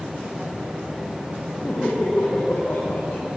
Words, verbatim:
(no speech)